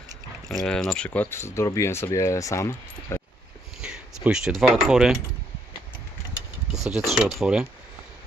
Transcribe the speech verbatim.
na przykład dorobiłem sobie sam. Spójrzcie, dwa otwory, w zasadzie trzy otwory.